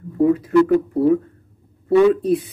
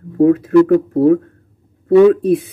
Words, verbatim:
fourth root of four, four is